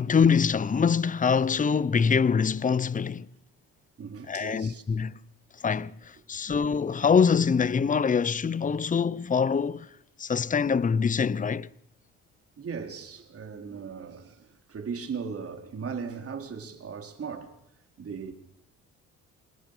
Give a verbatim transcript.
Tourism must also behave responsibly. And fine. So houses in the Himalayas should also follow sustainable design, right? Yes, and uh, traditional uh, Himalayan houses are smart. They